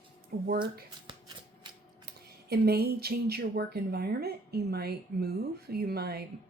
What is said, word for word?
work. It may change your work environment. You might move. You might